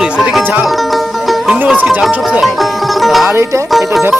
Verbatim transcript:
সেটা কি ঝাল হিন্দি মরিচ কি ঝাল সবচেয়ে আর এইটা এটা